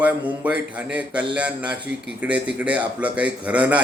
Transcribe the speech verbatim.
मुंबई ठाणे कल्याण नाशिक इकडे तिकडे आपलं काही खरं नाही.